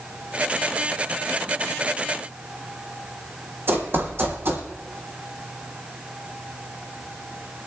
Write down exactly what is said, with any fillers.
(no speech)